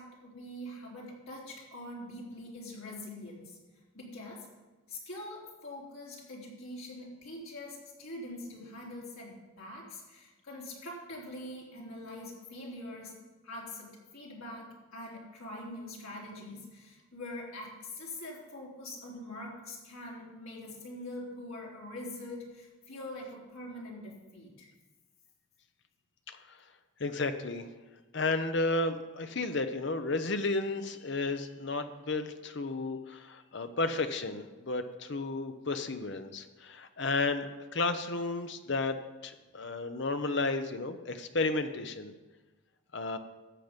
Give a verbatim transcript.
we haven't touched on deeply is resilience because skill focused education teaches students to handle setbacks constructively, analyze failures, accept feedback, and try new strategies. Where excessive focus on marks can make a single poor result feel like a permanent defeat. Exactly. And uh, I feel that, you know, resilience is not built through uh, perfection, but through perseverance. And classrooms that uh, normalize, you know, experimentation, uh,